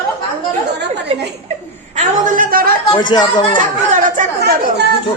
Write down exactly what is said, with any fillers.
ওই যে আপনার